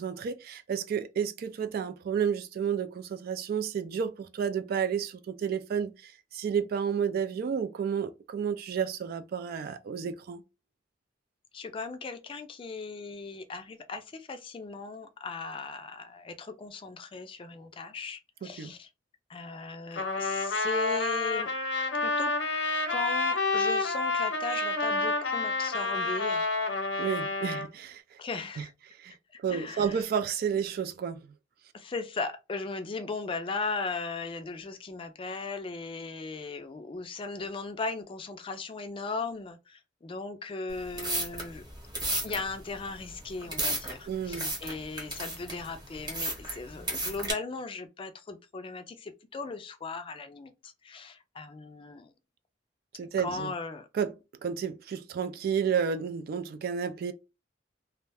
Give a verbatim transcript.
Concentrée. Parce que est-ce que toi, tu as un problème justement de concentration? C'est dur pour toi de pas aller sur ton téléphone s'il est pas en mode avion ou comment comment tu gères ce rapport à aux écrans? Je suis quand même quelqu'un qui arrive assez facilement à être concentré sur une tâche. OK. Heu, c'est plutôt quand je sens que la tâche va pas beaucoup m'absorber Oui. que Faut faut un peu forcer les choses, quoi. c'est ça. Je me dis: «Bon, bah, là, heu, il y a d'autres choses qui m'appellent et où où ça me demande pas une concentration énorme, donc heu, je il y a un terrain risqué», on va dire Mmh. et ça peut déraper. Mais c'est v globalement, j'ai pas trop de problématiques, c'est plutôt le soir à la limite. Hem, C'est-à-dire? quand, heu Quand quand tu es plus tranquille, heu, dans dans ton canapé?